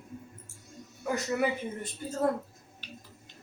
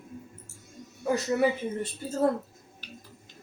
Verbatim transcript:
Oh, je peux mettre le speedrun.